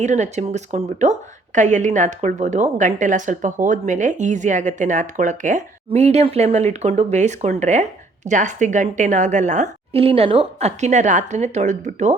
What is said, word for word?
ನೀರನ್ನು ಚಿಮುಗಿಸ್ಕೊಂಡ್ಬಿಟ್ಟು ಕೈಯಲ್ಲಿ ನಾದ್ಕೊಳ್ಬೋದು. ಗಂಟೆಲ್ಲ ಸ್ವಲ್ಪ ಹೋದ್ಮೇಲೆ ಈಸಿ ಆಗುತ್ತೆ ನಾದ್ಕೊಳ್ಳೋಕ್ಕೆ. ಮೀಡಿಯಂ ಫ್ಲೇಮ್ನಲ್ಲಿ ಇಟ್ಕೊಂಡು ಬೇಯಿಸ್ಕೊಂಡ್ರೆ ಜಾಸ್ತಿ ಗಂಟೆನಾಗಲ್ಲ. ಇಲ್ಲಿ ನಾನು ಅಕ್ಕಿನ ರಾತ್ರಿನೇ ತೊಳೆದ್ಬಿಟ್ಟು